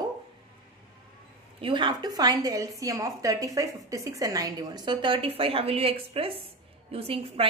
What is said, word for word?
you have to find the L C M of thirty-five, fifty-six and ninety-one. So thirty-five, how will you express? Using prime